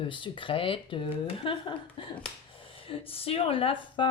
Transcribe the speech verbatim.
secrète sur la fin.